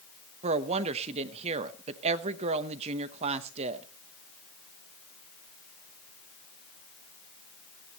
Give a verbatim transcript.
For a wonder, she didn't hear it, but every girl in the junior class did.